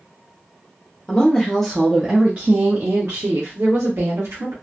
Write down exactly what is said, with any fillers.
Among the household of every king and chief there was a band of trumpeters.